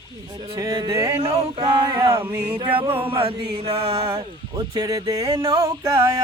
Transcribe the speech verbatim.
ছেড়ে দে নৌকায় আমি যাব মদিনায়, ও ছেড়ে দে নৌকায়